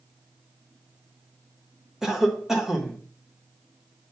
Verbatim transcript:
(no speech)